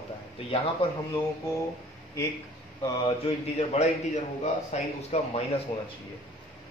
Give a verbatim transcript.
होता है। तो यहाँ पर हम लोगों को एक जो इंटीजर बड़ा इंटीजर होगा साइन उसका माइनस होना चाहिए।